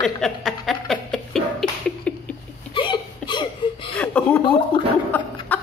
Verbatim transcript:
Oh.